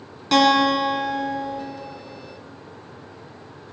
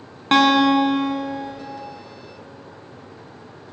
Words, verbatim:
(no speech)